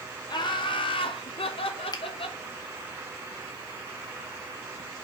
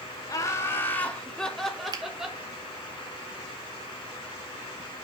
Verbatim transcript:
(no speech)